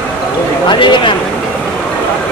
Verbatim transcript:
Aja jangan.